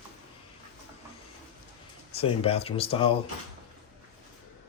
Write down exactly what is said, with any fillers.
Same bathroom style.